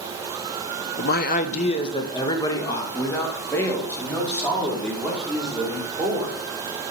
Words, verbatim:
But my idea is that everybody ought, without fail, to know solidly what he is living for.